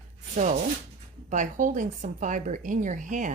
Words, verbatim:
So by holding some fiber in your hand,